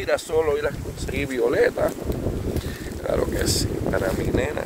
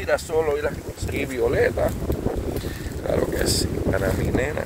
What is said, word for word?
Mira solo, mira, sí, Violeta. Claro que sí, para mi nena.